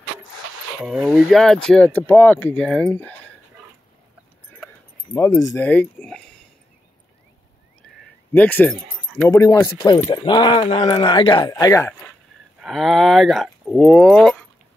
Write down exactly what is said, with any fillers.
Oh, we got you at the park again. Mother's Day. Nixon. Nobody wants to play with that. No, no, no, no. I got it. I got it. I got it. Whoa.